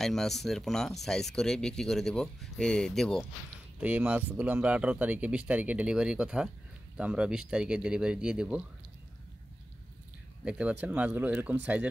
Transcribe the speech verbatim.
আইন মাছের পোনা সাইজ করে বিক্রি করে দেব দেব তো এই মাছগুলো আমরা আঠারো তারিখে বিশ তারিখে ডেলিভারির কথা তো আমরা বিশ তারিখে ডেলিভারি দিয়ে দেব। দেখতে পাচ্ছেন মাছগুলো এরকম সাইজের